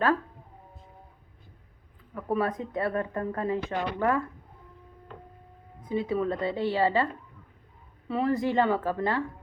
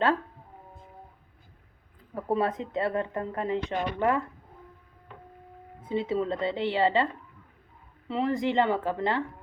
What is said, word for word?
akkuma asitti agartan kana inshallah isinitti mul'ata jedhee yaada. Muuzii lama qabna.